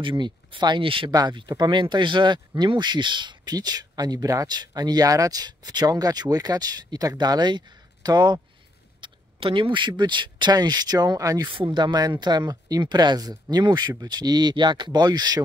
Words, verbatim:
ludźmi fajnie się bawi, to pamiętaj, że nie musisz pić, ani brać, ani jarać, wciągać, łykać i tak dalej. To, to nie musi być częścią ani fundamentem imprezy. Nie musi być. I jak boisz się